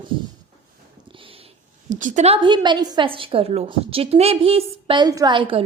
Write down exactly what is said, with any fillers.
जितना भी मैनिफेस्ट कर लो, जितने भी स्पेल ट्राई कर